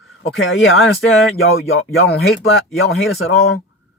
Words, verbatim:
Okay, yeah, I understand y'all y'all y'all don't hate black y'all don't hate us at all.